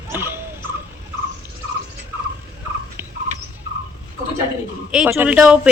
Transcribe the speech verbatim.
এই চুলটাও